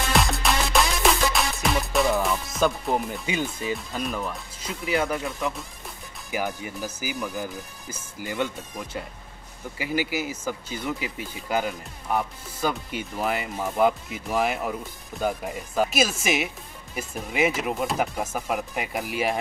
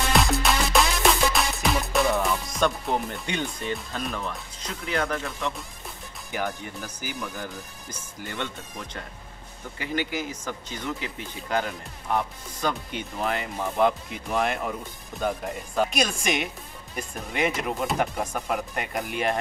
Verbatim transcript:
आप सबको मैं दिल से धन्यवाद शुक्रिया अदा करता हूँ कि आज ये नसीब अगर इस लेवल तक पहुँचा है तो कहीं न कहीं इस सब चीज़ों के पीछे कारण है आप सबकी दुआएं, माँ बाप की दुआएं और उस खुदा का एहसास। किल से इस रेंज रोवर तक का सफ़र तय कर लिया है।